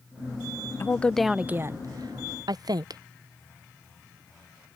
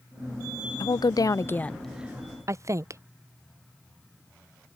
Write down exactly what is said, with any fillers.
I will go down again, I think.